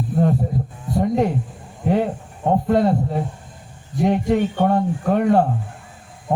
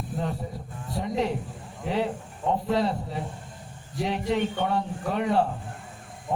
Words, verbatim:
Sunday हे offline असले ज्याचे कोणाक कळना